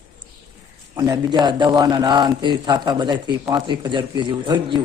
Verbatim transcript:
અને બીજા દવાના નામ તે થતા બધાથી પાંત્રીસ હજાર રૂપિયા જેવું થઈ ગયું.